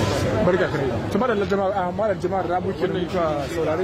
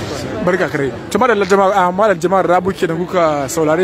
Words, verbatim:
barka kare. Tumar da jama'a malam Jama'ar Rabu kenan kuka saurare